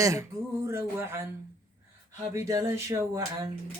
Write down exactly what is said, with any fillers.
guura wacan habi dhalasha wacan